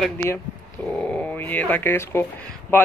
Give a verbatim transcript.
रख दिया। तो ये ताकि इसको